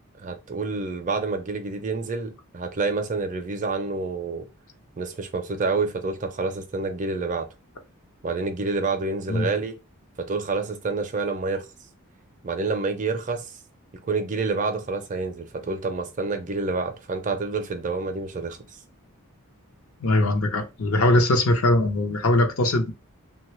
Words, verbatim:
هتقول بعد ما الجيل الجديد ينزل هتلاقي مثلا الريفيوز عنه الناس مش مبسوطة قوي، فتقول طب خلاص استنى الجيل اللي بعده. وبعدين الجيل اللي بعده ينزل مم. غالي، فتقول خلاص استنى شوية لما يرخص. بعدين لما يجي يرخص يكون الجيل اللي بعده خلاص هينزل، فتقول طب ما استنى الجيل اللي بعده. فانت هتفضل في الدوامة دي مش هتخلص. ايوه عندك حق، اللي بيحاول يستثمر فعلا وبيحاول يقتصد